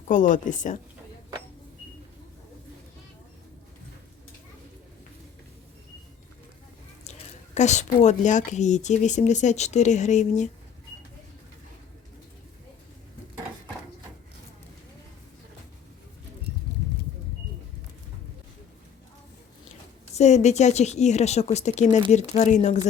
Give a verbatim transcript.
колотися. Кашпо для квітів вісімдесят чотири гривні. Це дитячих іграшок, ось такий набір тваринок за